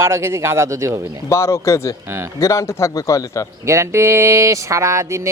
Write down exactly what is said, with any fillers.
বারো কেজি গাঁজা দুধই হবে না। বারো কেজি, হ্যাঁ। গ্যারান্টি থাকবে কয় লিটার? গ্যারান্টি সারাদিনে